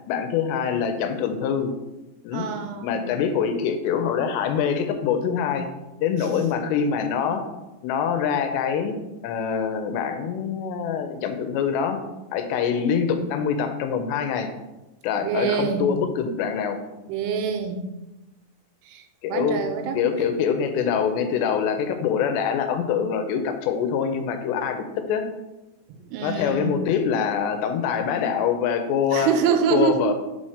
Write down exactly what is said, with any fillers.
Bản thứ hai là Chẩm Thượng Thư. Ừm, Ờ. mà Trà biết Hội kiểu kiểu hồi đó Hải mê cái couple thứ hai đến nỗi mà khi mà nó nó ra cái ờ, bản ờ, Chẩm Thượng Thư đó, Hải cày liên tục năm mươi tập trong vòng hai ngày. Trời ơi, không tua Ghê, bất cứ một đoạn nào. ghê, quá kiểu trời quá đất. kiểu kiểu kiểu ngay từ đầu ngay từ đầu là cái couple đó đã là ấn tượng rồi, kiểu cặp phụ thôi nhưng mà kiểu ai cũng thích á. Nó theo cái mô Ừ. típ là tổng tài bá đạo và cô cô vợ